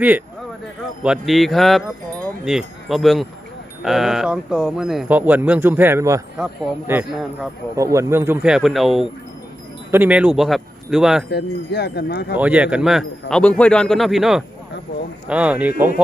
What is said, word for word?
พี่สวัสดีครับนี่มาเบิ่งอ่าสองโตมื้อนี่พออ้วนเมืองชุมแพเป็นบ่ครับผมครับแม่นครับผมพออ้วนเมืองชุมแพเพิ่นเอาตัวนี้แม่ลูกบ่ครับหรือว่าเป็นแยกกันมาครับอ๋อแยกกันมาเอาเบิ่งควายดอนก่อนเนาะพี่เนาะครับผมอ่านี่ของ